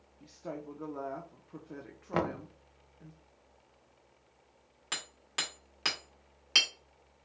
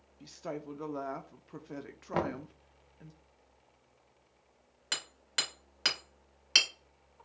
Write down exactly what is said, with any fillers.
He stifled a laugh of prophetic triumph